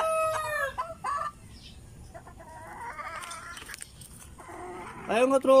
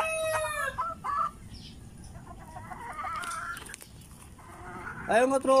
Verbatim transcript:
Ayo ngetro.